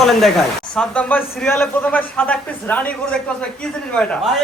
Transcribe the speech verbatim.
চলেন দেখাই। সাদ্দাম ভাই সিরিয়ালে প্রথমে সাদা পিস রানী গরু দেখতে পাচ্ছেন, কি জিনিস ভাই এটা?